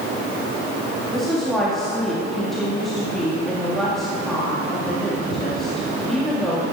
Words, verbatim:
This is why sleep continues to be in the lexicon of the hypnotist, even though